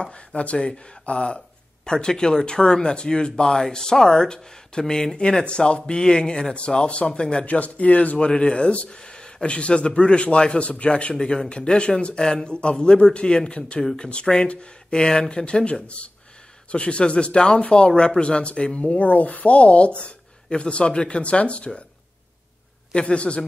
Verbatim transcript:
That's a uh, particular term that's used by Sartre to mean in itself, being in itself, something that just is what it is. And she says the brutish life is subjection to given conditions and of liberty and con to constraint and contingence. So she says this downfall represents a moral fault if the subject consents to it. If this is